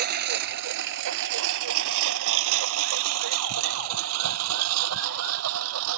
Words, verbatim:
(no speech)